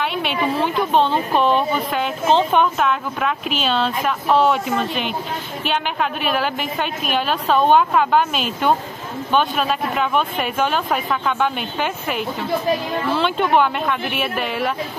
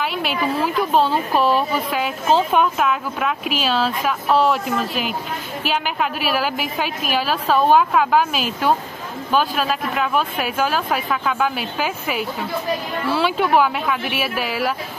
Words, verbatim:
Alimento muito bom no corpo, certo? Confortável para criança, ótimo, gente. E a mercadoria dela é bem feitinha. Olha só o acabamento, mostrando aqui para vocês. Olha só esse acabamento perfeito. Muito boa a mercadoria dela.